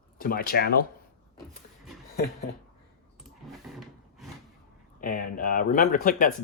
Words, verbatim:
to my channel. And uh, remember to click that